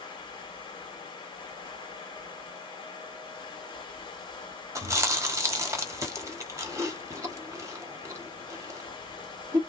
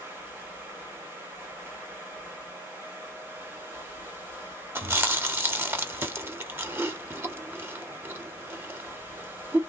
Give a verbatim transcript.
(no speech)